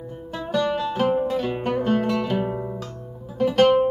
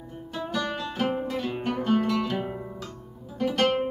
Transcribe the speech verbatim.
(no speech)